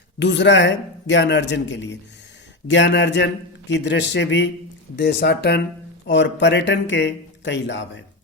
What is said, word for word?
दूसरा है ज्ञानार्जन के लिए। ज्ञानार्जन की दृश्य भी, देशाटन और पर्यटन के कई लाभ हैं।